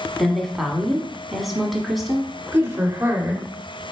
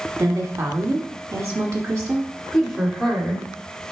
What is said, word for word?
Then they follow you? Asked Monte Cristo. Good for her.